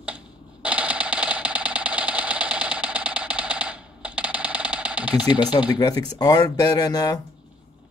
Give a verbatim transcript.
You can see by some of the graphics are better now.